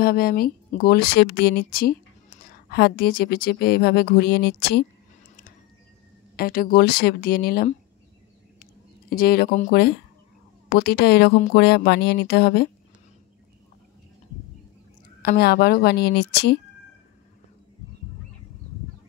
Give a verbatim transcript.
এভাবে আমি গোল শেপ দিয়ে নিচ্ছি, হাত দিয়ে চেপে চেপে এইভাবে ঘুরিয়ে নিচ্ছি। একটা গোল শেপ দিয়ে নিলাম, যে এরকম করে প্রতিটা এরকম করে বানিয়ে নিতে হবে। আমি আবারও বানিয়ে নিচ্ছি।